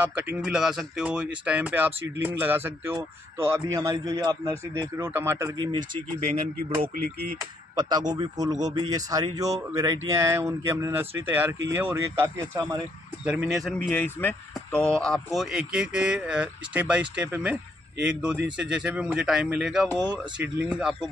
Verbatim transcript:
आप कटिंग भी लगा सकते हो, इस टाइम पे आप सीडलिंग लगा सकते हो। तो अभी हमारी जो ये आप नर्सरी देख रहे हो टमाटर की, मिर्ची की, बैंगन की, ब्रोकली की, पत्ता गोभी, फूल गोभी, ये सारी जो वेराइटियां हैं उनकी हमने नर्सरी तैयार की है और ये काफ़ी अच्छा हमारे जर्मिनेशन भी है इसमें। तो आपको एक एक स्टेप बाय स्टेप में एक दो दिन से जैसे भी मुझे टाइम मिलेगा वो सीडलिंग आपको